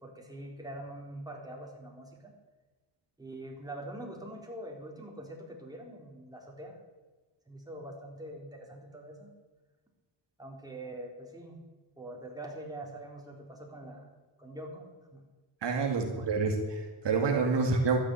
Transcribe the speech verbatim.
porque sí crearon un parteaguas en la música. Y la verdad me gustó mucho el último concierto que tuvieron en la azotea. Se me hizo bastante interesante todo eso. Aunque, pues sí, por desgracia ya sabemos lo que pasó con, la, con Yoko. Ah, las mujeres. Pero bueno, no nos